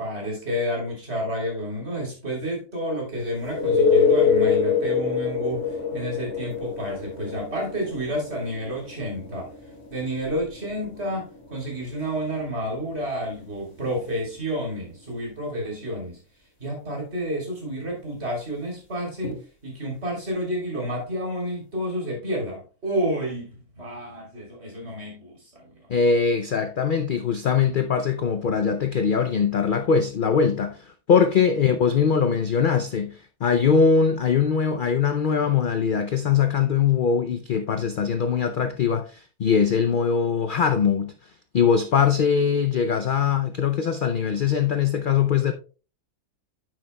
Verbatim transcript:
Padre, es que dar mucha rabia, weón. Uno después de todo lo que se demora consiguiendo algo, imagínate un Mengo en ese tiempo, parce. Pues aparte de subir hasta nivel ochenta, de nivel ochenta, conseguirse una buena armadura, algo, profesiones, subir profesiones. Y aparte de eso, subir reputaciones, parce, y que un parcero llegue y lo mate a uno y todo eso se pierda. Uy, parce, eso, eso no me gusta, weón. Eh, exactamente, y justamente, parce, como por allá te quería orientar la, cues- la vuelta, porque eh, vos mismo lo mencionaste, hay un, hay un nuevo, hay una nueva modalidad que están sacando en WoW y que, parce, está siendo muy atractiva, y es el modo Hard Mode, y vos, parce, llegas a, creo que es hasta el nivel sesenta en este caso, pues, de